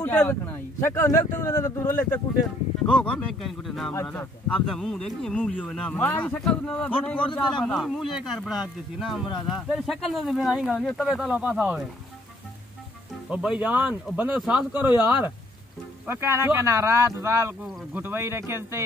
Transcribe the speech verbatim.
सका मैं तो तू रोले तक कुटे गो गो मैं कहीं कुटे नाम ना अब जा मुंह देखिए मुंह लियो नाम मां सका ना कोट कोट चला मुंह मुंह लेकर बड़ा थी ना हमरा दा तेरी शक्ल में मेरा आएगा नहीं तबे ताला पासा होए ओ भाईजान ओ बंदे साफ करो यार ओ कहना कहना रात साल को घुटवाई रखे